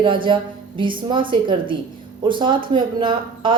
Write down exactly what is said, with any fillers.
राजा भीष्मा से कर दी और साथ में अपना